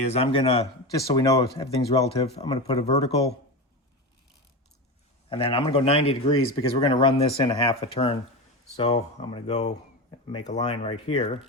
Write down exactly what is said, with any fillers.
is I'm gonna, just so we know everything's relative, I'm gonna put a vertical, and then I'm gonna go ninety degrees because we're gonna run this in a half a turn. So I'm gonna go make a line right here.